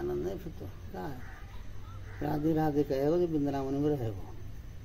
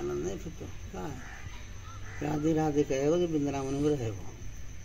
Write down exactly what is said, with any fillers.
आनंद है फिर तो क्या राधे राधे कहेगा जो बिंद्रावन में रहेगा।